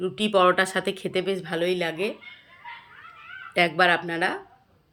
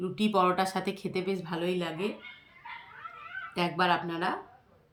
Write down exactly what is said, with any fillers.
রুটি পরোটার সাথে খেতে বেশ ভালোই লাগে। তো একবার আপনারা